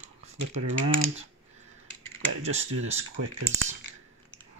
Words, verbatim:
Flip it around. Gotta just do this quick because